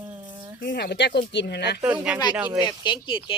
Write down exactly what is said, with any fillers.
นี่ถามว่าจ้าก็กินนะต้นยังพี่น้องเลยแกงจืดแก